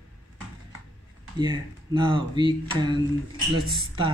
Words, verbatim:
Yeah, now we can let's start.